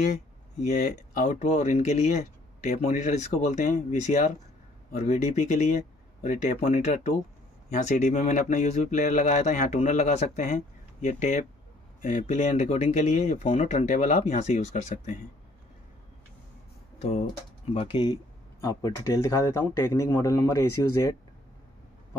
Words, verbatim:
ये आउट और इनके लिए टेप मॉनिटर इसको बोलते हैं, वीसीआर और वीडीपी के लिए, और ये टेप मॉनिटर टू। यहाँ सीडी में मैंने अपना यूएसबी प्लेयर लगाया था, यहाँ टूनर लगा सकते हैं। ये टेप प्ले एंड रिकॉर्डिंग के लिए, ये फोनो टर्नटेबल आप यहाँ से यूज़ कर सकते हैं। तो बाकी आपको डिटेल दिखा देता हूँ। Technique model number A C you Z